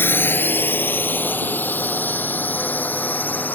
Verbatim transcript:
(no speech)